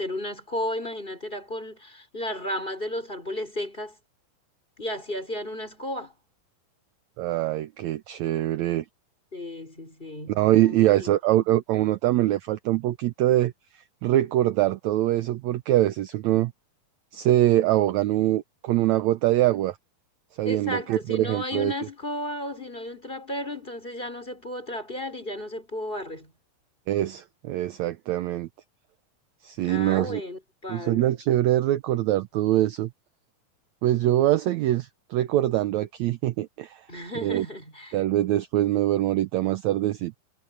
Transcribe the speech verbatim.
hacer una escoba, imagínate, era con las ramas de los árboles secas y así hacían una escoba. Ay, qué chévere. Sí, sí, sí, No, y, y a eso, bonito. a, a- a uno también le falta un poquito de recordar todo eso porque a veces uno se ahoga en u- con una gota de agua, sabiendo que, Exacto, si por no hay ejemplo, una ese- escoba o si no hay un trapero, entonces ya no se pudo trapear y ya no se pudo barrer. eso, exactamente. Sí, Ah, no, eso, bueno, eso es Pablo. la chévere de recordar todo eso. Pues yo voy a seguir recordando aquí. Eh, tal vez después me duermo ahorita más tardecito.